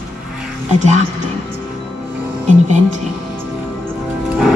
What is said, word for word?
adapting, inventing.